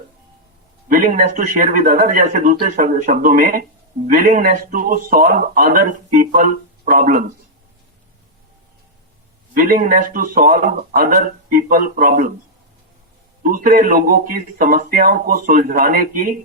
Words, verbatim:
willingness to share with other, जैसे दूसरे शब्दों में willingness to solve other people problems, willingness to solve other people problems, दूसरे लोगों की समस्याओं को सुलझाने की